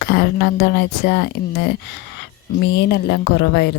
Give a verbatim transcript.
കാരണം എന്താണെന്ന് വെച്ചാൽ ഇന്ന് മീനെല്ലാം കുറവായിരുന്നു.